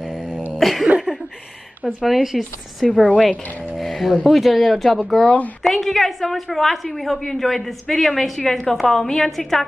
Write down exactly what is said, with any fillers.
What's funny is she's super awake. Oh, you did a little job, girl. Thank you guys so much for watching. We hope you enjoyed this video. Make sure you guys go follow me on TikTok